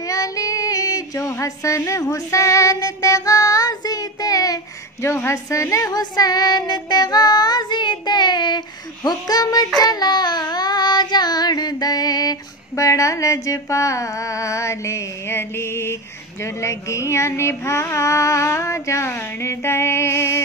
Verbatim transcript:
अली जो हसन हुसैन ते गाजी ते, जो हसन हुसैन ते गाजी ते हुक्म चला जान दे। बड़ा लजपाले अली जो लगियां निभा जान दे।